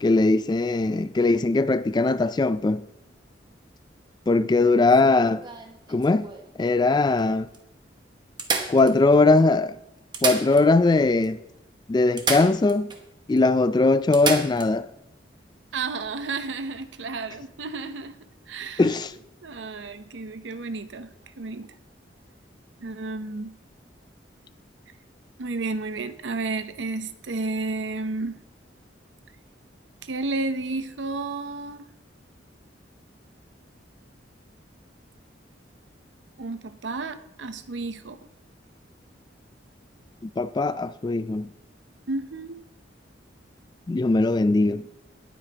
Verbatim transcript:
que le dicen, que le dicen que practica natación, pues, porque dura, Nunca en, en ¿cómo es? su vuelo. Era cuatro horas, cuatro horas de, de descanso y las otras ocho horas nada. Ajá, claro. Ay, qué, qué bonito, qué bonito. Am, muy bien, muy bien. A ver, este, ¿qué le dijo un papá a su hijo? Papá a su hijo, Ujú. Dios me lo bendiga.